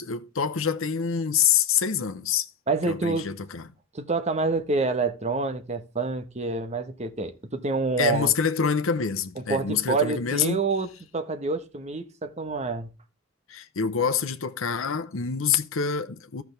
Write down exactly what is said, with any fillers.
Eu toco já tem uns seis anos Mas que eu aí aprendi a tu, tocar. tu toca mais o que? Eletrônica, é funk, é mais o que? Tem, tu tem É um, música eletrônica mesmo. um É música portfólio eletrônica assim mesmo. ou tu toca de outro, tu mixa, como é? Eu gosto de tocar música.